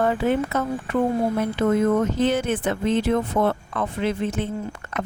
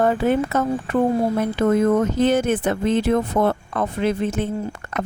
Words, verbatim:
A dream come true moment to you. Here is the video for of revealing